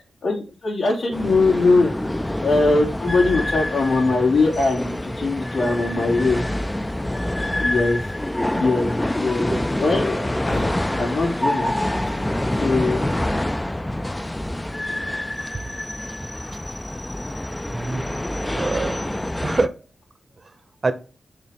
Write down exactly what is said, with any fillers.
So, so you actually know, know uh, somebody will type I'm on my way and to change it to I'm on my way. Yes, yes, yes. Well, I'm not doing it. So, I